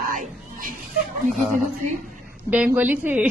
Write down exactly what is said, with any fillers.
Bengali से